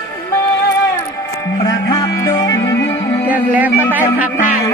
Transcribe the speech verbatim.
ประทับดงแก้มแหลมก็ได้ทำท่า